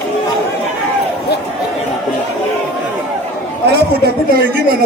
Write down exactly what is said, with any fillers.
Alafu utakuta wengine